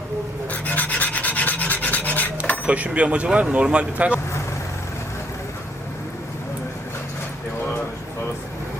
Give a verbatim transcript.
Taşın bir amacı var mı? Normal bir taş.